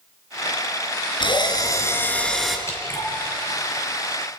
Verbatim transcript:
(no speech)